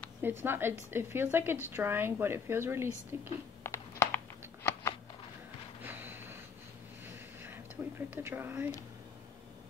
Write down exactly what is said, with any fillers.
It's not, it's, it feels like it's drying, but it feels really sticky. I have to wait for it to dry.